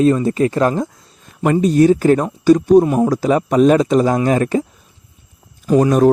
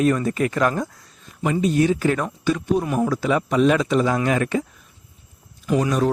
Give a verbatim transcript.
வந்து கேட்குறாங்க. வண்டி இருக்கிற இடம் திருப்பூர் மாவட்டத்தில் பல்லடத்தில் தாங்க இருக்குது. ஓனரோட